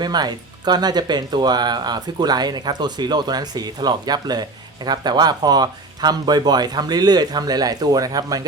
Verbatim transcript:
ใหม่ก็น่าจะเป็นตัวฟิกูไลท์นะครับตัวซีโร่ตัวนั้นสีถลอกยับเลยนะครับแต่ว่าพอทำบ่อยๆทำเรื่อยๆทำหลายๆตัวนะครับมัน